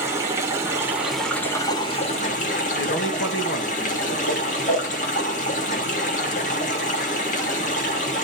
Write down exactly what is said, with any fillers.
Only twenty-one.